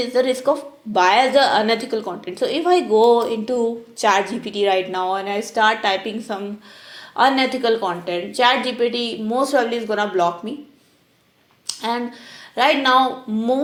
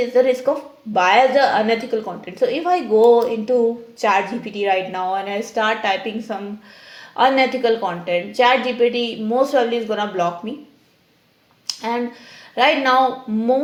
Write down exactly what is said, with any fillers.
is the risk of bias or unethical content. So if I go into ChatGPT right now and I start typing some unethical content, ChatGPT most probably is gonna block me. And right now most